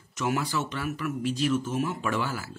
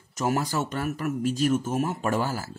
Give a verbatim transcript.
ચોમાસા ઉપરાંત પણ બીજી ઋતુઓમાં પડવા લાગે